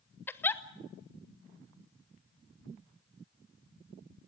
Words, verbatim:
(no speech)